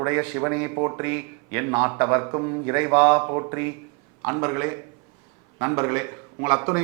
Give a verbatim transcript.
உடைய சிவனே போற்றி, என் நாட்டவர்க்கும் இறைவா போற்றி. அன்பர்களே, நண்பர்களே, உங்கள் அத்துணை